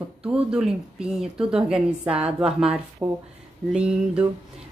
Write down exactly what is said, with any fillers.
Tudo limpinho, tudo organizado, o armário ficou lindo.